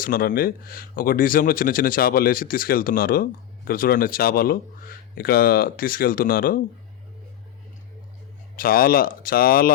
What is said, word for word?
చేస్తున్నారండి. ఒక డీసీఎంలో చిన్న చిన్న చేపలు వేసి తీసుకెళ్తున్నారు. ఇక్కడ చూడండి చేపలు ఇక్కడ తీసుకెళ్తున్నారు. చాలా చాలా